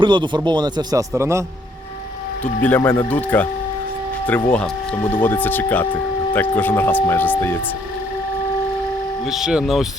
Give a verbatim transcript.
приладу фарбована ця вся сторона. Тут біля мене дудка, тривога, тому доводиться чекати. Так кожен раз майже стається. Лише на ось